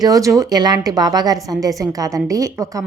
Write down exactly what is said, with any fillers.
ఈరోజు ఎలాంటి బాబాగారి సందేశం కాదండి, ఒక